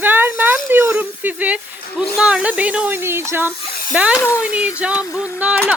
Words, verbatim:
Vermem diyorum size. Bunlarla ben oynayacağım. Ben oynayacağım bunlarla.